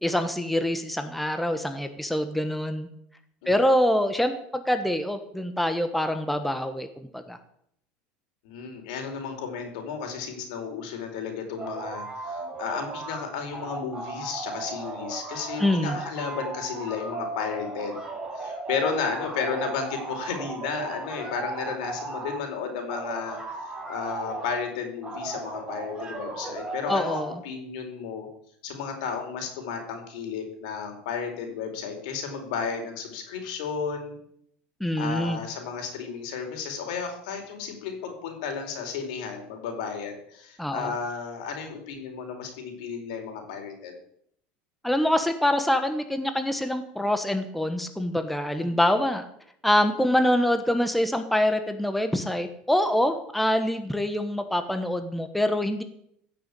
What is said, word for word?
Isang series, isang araw, isang episode, gano'n. Mm. Pero siyempre pagka day off dun tayo parang babawi kumbaga. Hmm, eh, ano namang komento mo kasi since nauuso na talaga 'tong mga, ah, ang pinaka ang yung mga movies tsaka series kasi Hmm. pinakakalaban kasi nila yung mga pirated. Pero na ano, pero nabanggit mo kanina ano, eh, parang naranasan mo din manood ng mga, ah, pirated movies sa mga pirated website. Pero ano ang Oo. opinyon mo sa mga taong mas tumatangkilik ng pirated website kaysa magbayad ng subscription, Mm. ah, sa mga streaming services o kaya kahit yung simpleng pagpunta lang sa sinehan magbabayad. Oo. Ah, ano yung opinyon mo na mas pinipili nila yung mga pirated? Alam mo kasi para sa'kin may kanya-kanya silang pros and cons kumbaga. Halimbawa, um, kung manonood ka man sa isang pirated na website, oo, ah, libre yung mapapanood mo pero hindi